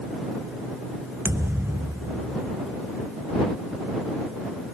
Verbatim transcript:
(no speech)